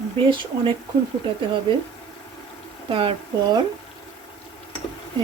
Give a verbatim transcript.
বেশ অনেকক্ষণ ফুটাতে হবে। তারপর